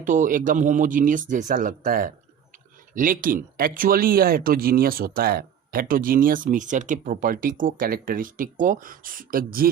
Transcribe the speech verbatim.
तो एकदम होमोजीनियस जैसा लगता है, लेकिन एक्चुअली यह हेट्रोजीनियस होता है। हेट्रोजीनियस मिक्सचर के प्रॉपर्टी को, कैरेक्टरिस्टिक को एग्जिट